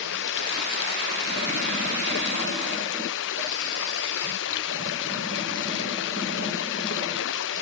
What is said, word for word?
(no speech)